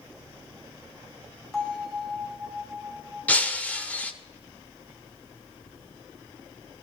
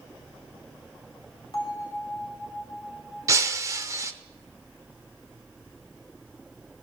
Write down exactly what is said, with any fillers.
(no speech)